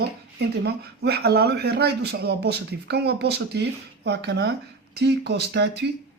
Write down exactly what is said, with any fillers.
inta ma wax allaalo wixii right u socdo waa positive kan waa positive waa kana t cos thirty